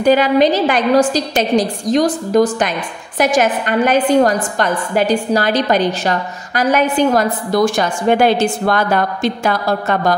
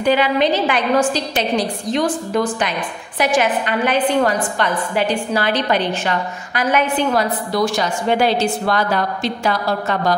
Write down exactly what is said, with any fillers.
There are many diagnostic techniques used those times, such as analyzing one's pulse, that is Nadi Pariksha, analyzing one's doshas, whether it is Vada, Pitta or Kapha,